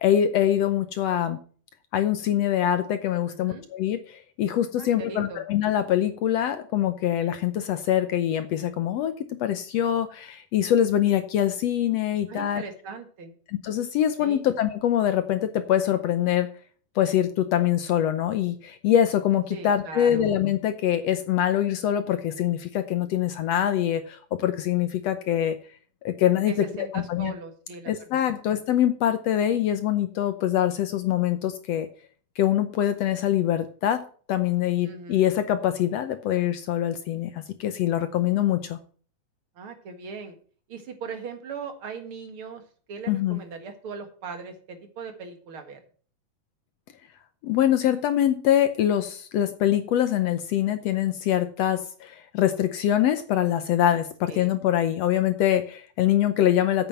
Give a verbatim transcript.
He he ido mucho a hay un cine de arte que me gusta Ujú. mucho ir, y justo Ay, qué siempre cuando lindo. termina la película, como que la gente se acerca y empieza como: "Ay, ¿qué te pareció? ¿Y sueles venir aquí al cine y Muy tal?". interesante. Entonces, sí es Sí. bonito también como de repente te puede sorprender, pues, ir tú también solo, ¿no? Y y eso, como Sí, quitarte de claro. la mente que es malo ir solo porque significa que no tienes a nadie, o porque significa que, eh, que nadie Que te se quiere sienta acompañar. solo, sí, la verdad. Exacto, es también parte de, y es bonito, pues, darse esos momentos que que uno puede tener esa libertad también de ir, y Ujú. esa capacidad de poder ir solo al cine. Así que sí, lo recomiendo mucho. Ah, qué bien. Y si, por ejemplo, hay niños, ¿qué les Ujú. recomendarías tú a los padres? ¿Qué tipo de película ver? Bueno, ciertamente los las películas en el cine tienen ciertas restricciones para las edades, Sí. partiendo por ahí. Obviamente, el niño que le llame la